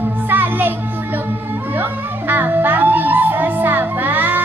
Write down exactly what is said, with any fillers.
saling tulung-tulung, abang bisa sabar.